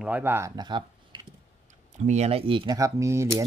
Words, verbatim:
ร้อยบาทนะครับมีอะไรอีกนะครับมีเหรียญ